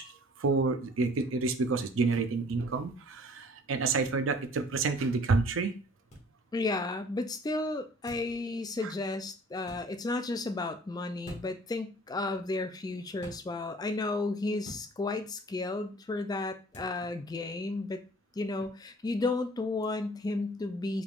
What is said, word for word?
for it, it is because it's generating income, and aside for that, it's representing the country. Yeah, but still, I suggest uh, it's not just about money, but think of their future as well. I know he's quite skilled for that uh, game, but you know, you don't want him to be